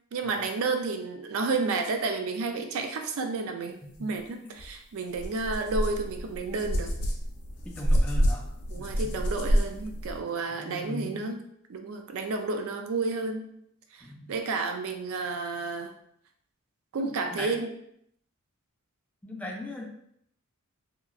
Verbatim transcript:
Nhưng mà đánh đơn thì nó hơi mệt đấy, tại vì mình hay phải chạy khắp sân nên là mình mệt lắm. Mình đánh đôi thôi, mình không đánh đơn được. Thích đồng đội hơn đó. Đúng rồi, thích đồng đội hơn, kiểu đánh thì nó đúng rồi, đánh đồng đội nó vui hơn. Với cả mình uh, cũng cảm thấy đánh, đánh